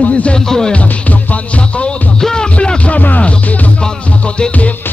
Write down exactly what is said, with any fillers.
This is enjoy. Come black, come on.